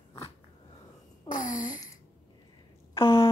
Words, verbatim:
Uh